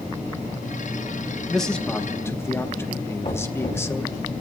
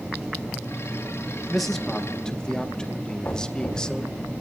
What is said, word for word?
Missus Pocket took the opportunity to speak so